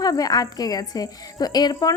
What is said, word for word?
ভাবে আটকে গেছে। তো এরপর